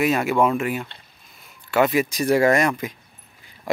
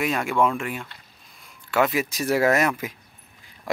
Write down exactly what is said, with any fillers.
यहाँ की बाउंड्रियाँ काफ़ी अच्छी जगह है यहाँ पे।